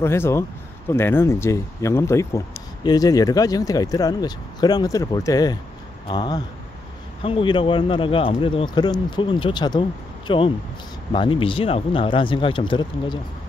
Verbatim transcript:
해서 또 내는 이제 연금도 있고 이제 여러 가지 형태가 있더라는 거죠. 그러한 것들을 볼 때 아, 한국이라고 하는 나라가 아무래도 그런 부분조차도 좀 많이 미진하구나 라는 생각이 좀 들었던 거죠.